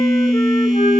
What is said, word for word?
(no speech)